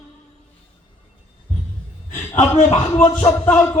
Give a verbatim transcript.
আপনি ভাগবত সপ্তাহ